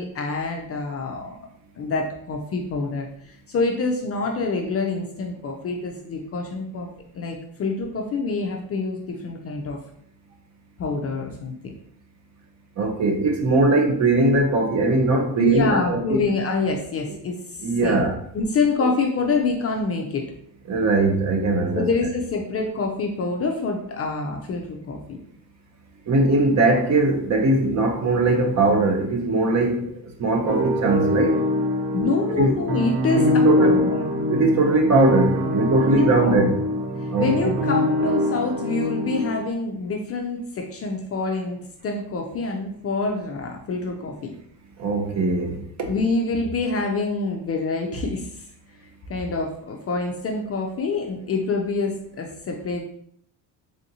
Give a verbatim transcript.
add uh, that coffee powder. So it is not a regular instant coffee, it is decoction coffee. Like filter coffee, we have to use different kind of powder or something. Okay, it's more like brewing the coffee. I mean, not brewing the Yeah, coffee. brewing. Ah, yes, yes, it's same. Yeah, Instant coffee powder, we can't make it. right. I can So there is understand. a separate coffee powder for uh, filter coffee. I mean, in that case, that is not more like a powder. It is more like small coffee chunks, right? No, It no, is. no. It It is is a totally. It is totally powdered. It is totally yeah. grounded. When you Okay. come to South, we will be having different sections for instant coffee and for uh, filter coffee. Okay. We will be having varieties, kind of. For instant coffee, it will be a, s- a separate